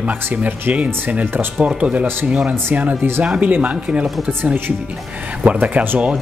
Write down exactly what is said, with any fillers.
maxi emergenze, nel trasporto della signora anziana disabile, ma anche nella protezione civile. Guarda caso oggi